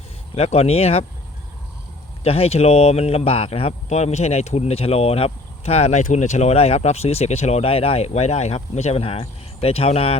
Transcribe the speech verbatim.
แล้วก่อนนี้นะครับจะให้ชะลอมันลำบากนะครับเพราะไม่ใช่นายทุนจะชะลอนะครับถ้านายทุนจะชะลอได้ครับรับซื้อเสร็จก็ชะลอได้ได้ไว้ได้ครับไม่ใช่ปัญหาแต่ชาวนา